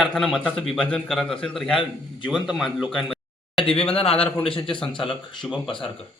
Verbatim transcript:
अर्थानं मताचं विभाजन करत असेल तर ह्या जिवंत लोकांमध्ये दिव्यवंदन आधार फाउंडेशनचे संचालक शुभम पसारकर